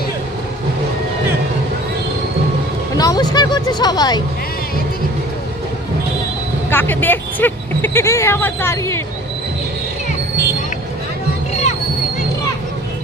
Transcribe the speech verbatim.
নমস্কার করছে সবাই, কাকে দেখছে আমার দাঁড়িয়ে।